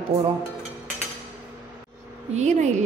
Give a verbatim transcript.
போகிறோம். ஈரம்